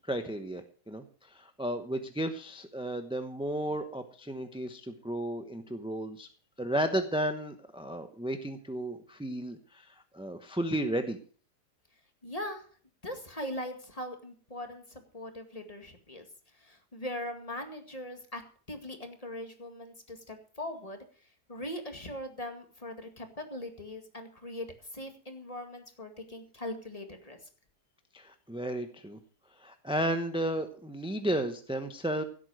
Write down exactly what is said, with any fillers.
criteria, you know, uh, which gives uh, them more opportunities to grow into roles rather than uh, waiting to feel uh, fully ready. Yeah, this highlights how important supportive leadership is, where managers actively encourage women to step forward, reassure them for their capabilities, and create safe environments for taking calculated risk. Very true. And uh, leaders themselves